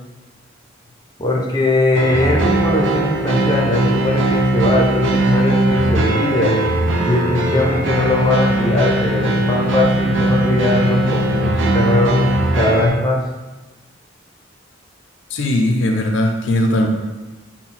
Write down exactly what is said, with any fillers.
Porque es un movimiento instantáneo, es un lugar que se va a hacer un movimiento y se olvida. Y definitivamente no lo van a tirar, pero es más fácil que no olvidarlo con música nueva cada vez más. Sí, es verdad, tiene total,